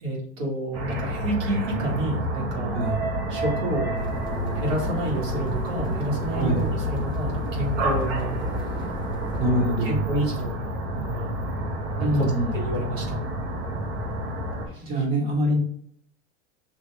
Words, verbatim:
えっと、なんか平均以下に、なんか、ええ。食を減らさないようするのか、減らさないようにはい。するのが、なんか健康のなるほど。健康維持の、まあ、うんうなコツってん。言われました。じゃあね、あまり